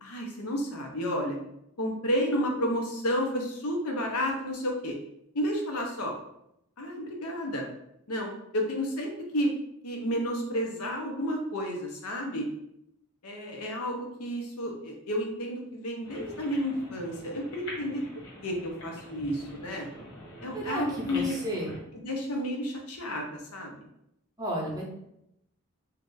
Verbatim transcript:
Ai, você não sabe, olha, comprei numa promoção, foi super barato, não sei o quê. Em vez de falar só: "Ai, obrigada", não, eu tenho sempre que que menosprezar alguma coisa, sabe. É é algo que isso e eu entendo que vem desde a minha infância. Eu queria entender por que que eu faço isso, né. É um é Será algo que que me você me deixa meio chateada, sabe. olha, vai